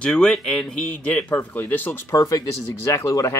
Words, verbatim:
do it, and he did it perfectly. This looks perfect. This is exactly what I have.